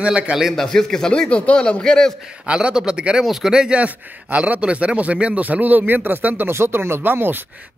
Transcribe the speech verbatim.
en la calenda. Así es que saluditos a todas las mujeres. Al rato platicaremos con ellas. Al rato les estaremos enviando saludos. Mientras tanto, nosotros nos vamos